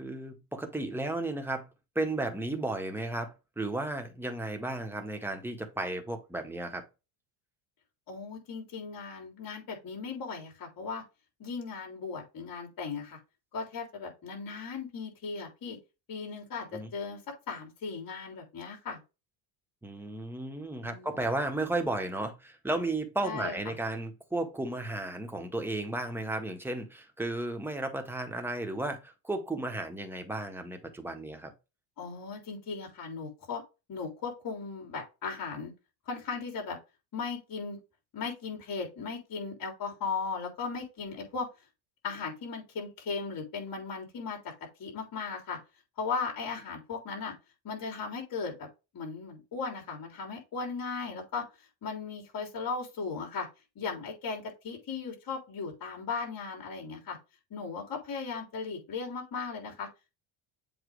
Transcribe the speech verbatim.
คือปกติแล้วเนี่ยนะครับเป็นแบบนี้บ่อยไหมครับหรือว่ายังไงบ้างครับในการที่จะไปพวกแบบเนี้ยครับโอ้จริงๆงานงานแบบนี้ไม่บ่อยอะค่ะเพราะว่ายิ่งงานบวชหรืองานแต่งอะค่ะก็แทบจะแบบนานๆมีทีอะพี่ปีหนึ่งก็อาจอือฮึจะเจอสักสามถึงสี่งานแบบเนี้ยค่ะอืมครับก็แปลอืมว่าไม่ค่อยบ่อยเนาะแล้วมีเป้าใช่หมายในค่ะ การควบคุมอาหารของตัวเองบ้างไหมครับอย่างเช่นคือไม่รับประทานอะไรหรือว่าควบคุมอาหารยังไงบ้างครับในปัจจุบันเนี้ยครับอ๋อจริงๆอะค่ะหนูควบหนูควบคุมแบบอาหารค่อนข้างที่จะแบบไม่กินไม่กินเผ็ดไม่กินแอลกอฮอล์แล้วก็ไม่กินไอ้พวกอาหารที่มันเค็มๆหรือเป็นมันๆที่มาจากกะทิมากๆอะค่ะเพราะว่าไอ้อาหารพวกนั้นน่ะมันจะทำให้เกิดแบบเหมือนเหมือนอ้วนอะค่ะมันทำให้อ้วนง่ายแล้วก็มันมีคอเลสเตอรอลสูงอะค่ะอย่างไอ้แกงกะทิที่อยู่ชอบอยู่ตามบ้านงานอะไรอย่างเงี้ยค่ะหนูอะก็พยายามจะหลีกเลี่ยงมากๆเลยนะคะ